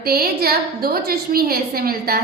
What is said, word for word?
तेज जब दो चश्मी है से मिलता है